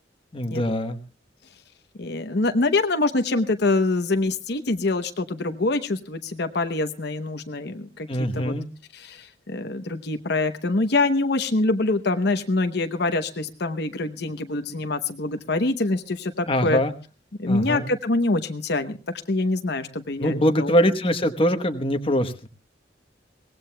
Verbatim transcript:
Да. И, на наверно, можно чем-то это заместить и делать что-то другое, чувствовать себя полезной и нужной, какие-то вот, Мгм. э, другие проекты. Но я не очень люблю, там, знаешь, многие говорят, что если там выиграют деньги, будут заниматься благотворительностью, всё такое. Ага, Меня к ага. этому не очень тянет, так что я не знаю, чтобы Ну, я делала. благотворительность- это тоже как бы непросто.